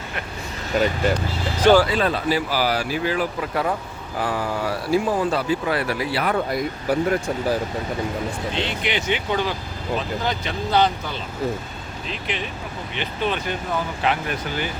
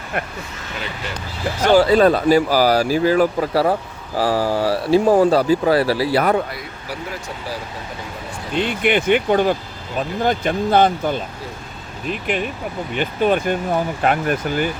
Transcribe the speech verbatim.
Correct. So ಇಲ್ಲ ಇಲ್ಲ ನಿಮ್ಮ ನೀವು ಹೇಳೋ ಪ್ರಕಾರ ನಿಮ್ಮ ಒಂದು ಅಭಿಪ್ರಾಯದಲ್ಲಿ ಯಾರು ಬಂದರೆ ಚಂದ ಇರುತ್ತೆ ಅಂತ ನಿಮ್ಗೆ ಅನ್ನಿಸ್ತದೆ? ಡಿ ಕೆ ಸಿ ಕೊಡಬೇಕು, ಬಂದರೆ ಚಂದ ಅಂತಲ್ಲ. ಡಿ ಕೆ ಸಿ ಪಾಪ ಎಷ್ಟು ವರ್ಷದಿಂದ ಅವನು ಕಾಂಗ್ರೆಸ್ಸಲ್ಲಿ